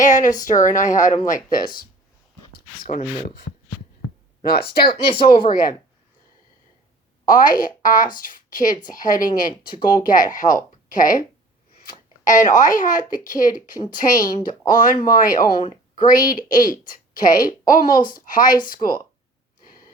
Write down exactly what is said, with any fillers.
Bannister, and I had him like this. It's going to move. Not starting this over again. I asked kids heading in to go get help, okay? And I had the kid contained on my own, grade eight, okay? Almost high school.